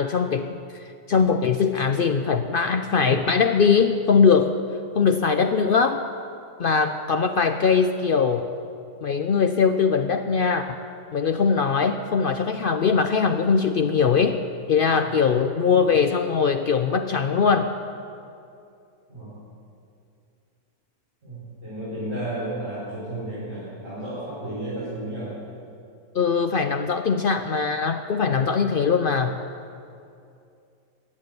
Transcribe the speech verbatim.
trong cái trong một cái dự án gì phải bãi phải bãi đất đi, không được không được xài đất nữa. Mà có một vài case kiểu mấy người sale tư vấn đất nha, mấy người không nói không nói cho khách hàng biết mà khách hàng cũng không chịu tìm hiểu ấy, thì là kiểu mua về xong rồi kiểu mất trắng luôn. Thế mới tính ra nếu mà làm truyền thông thì phải nắm rõ pháp lý hay các thứ nhỉ? Ừ, phải nắm rõ tình trạng mà cũng phải nắm rõ như thế luôn mà.